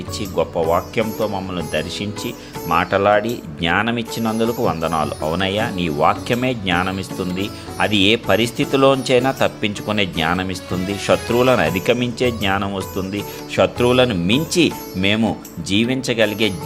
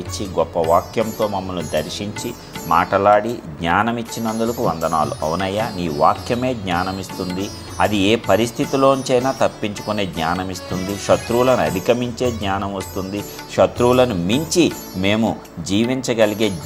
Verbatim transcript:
ఇచ్చి గొప్ప వాక్యంతో మమ్మల్ని దర్శించి మాటలాడి జ్ఞానమిచ్చినందుకు వందనాలు. అవునయ్యా, నీ వాక్యమే జ్ఞానమిస్తుంది. అది ఏ పరిస్థితిలోంచైనా తప్పించుకునే జ్ఞానమిస్తుంది. శత్రువులను అధిగమించే జ్ఞానం వస్తుంది. శత్రువులను మించి మేము జీవించగలిగే